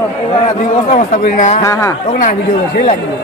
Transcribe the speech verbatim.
অবস্থা করি না হ্যাঁ হ্যাঁ তখন আর ভিডিও সেই লাগবে